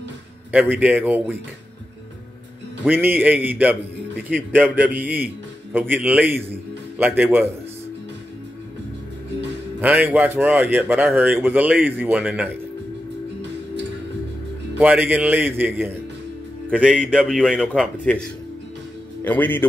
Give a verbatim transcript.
every daggone week. We need A E W to keep W W E from getting lazy like they was. I ain't watched Raw yet, but I heard it was a lazy one tonight. Why they getting lazy again? Because A E W ain't no competition. And we need to